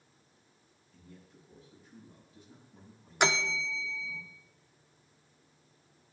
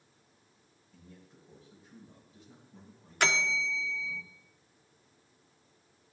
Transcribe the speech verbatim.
And yet the course of true love does not run quite as smoothly as one